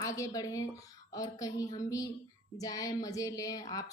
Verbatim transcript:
आगे बढ़ें और कहीं हम भी जाएं, मज़े लें आप